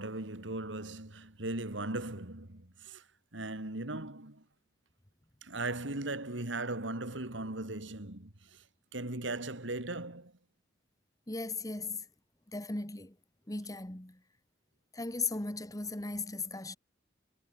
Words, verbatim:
whatever you told was really wonderful. And you know, I feel that we had a wonderful conversation. Can we catch up later? Yes, yes, definitely. We can. Thank you so much. It was a nice discussion.